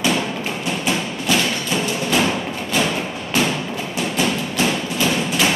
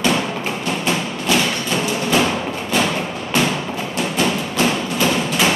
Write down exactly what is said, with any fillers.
(no speech)